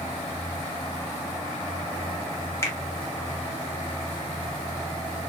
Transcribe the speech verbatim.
(no speech)